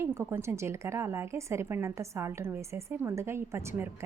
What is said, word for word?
ఇంకో కొంచెం జీలకర్ర అలాగే సరిపడినంత సాల్ట్ను వేసేసి ముందుగా ఈ పచ్చిమిరపకాయ